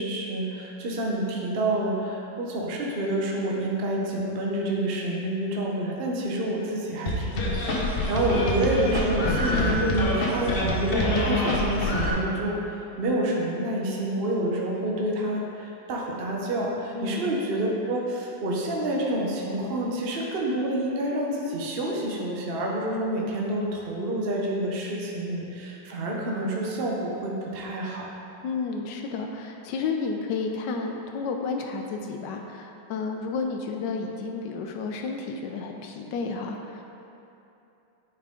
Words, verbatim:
实，就像你提到的，我总是觉得说我应该紧绷着这个神秘月照回来，但其实我自己还挺累的。然后我觉得有时候自己对于他人的这种探索性的行为就没有什么耐心，我有的时候会对他大吼大叫。你是不是觉得说我现在这种情况，其实更多的应该让自己休息休息，而不是说每天都投入在这个事情里，反而可能说效果会不太好。嗯，是的，其实你可以看通过观察自己吧，呃，如果你觉得已经比如说身体觉得很疲惫哈，